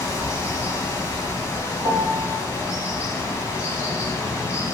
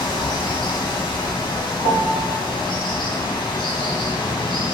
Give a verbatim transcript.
(no speech)